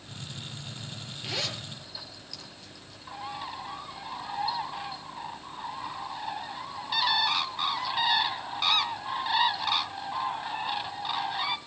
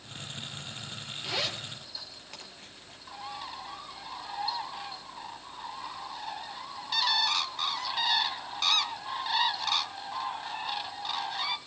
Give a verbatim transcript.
(no speech)